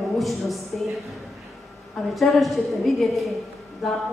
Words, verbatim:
mogućnosti, a večeras ćete vidjeti da